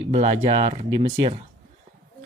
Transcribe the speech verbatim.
belajar di Mesir.